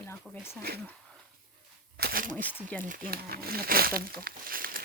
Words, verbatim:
na ako guys sa ano, yung estudyante na natutunan ko.